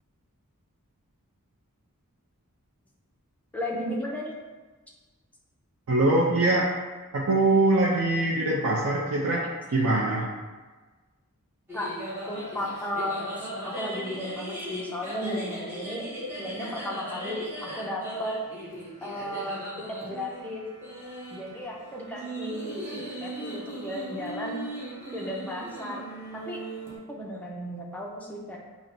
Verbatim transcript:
Lagi di mana nih? Halo, iya, aku lagi di Denpasar, Citra. Gimana? Kak, aku pa- eh, aku lagi bingung banget sih. Soalnya bulan-bulan ini kayaknya pertama kali aku dapet eh, tiket gratis. Jadi aku tuh dikasih insentif untuk jalan-jalan ke Denpasar. Tapi aku beneran nggak tahu sih, Kak.